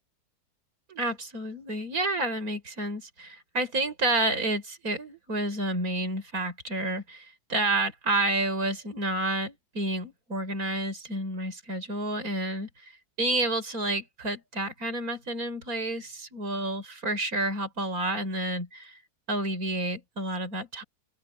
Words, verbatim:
Absolutely. Yeah, that makes sense. I think that it's it was a main factor that I was not being organized in my schedule, and being able to like put that kind of method in place will for sure help a lot and then alleviate a lot of that time.